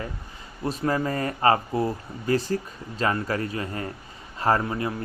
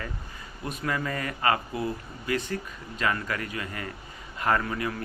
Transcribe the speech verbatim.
उसमें मैं आपको बेसिक जानकारी जो है हारमोनियम